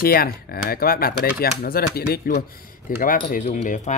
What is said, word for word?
the này. Đấy, các bác đặt vào đây chưa? Nó rất là tiện ích luôn. Thì các bác có thể dùng để pha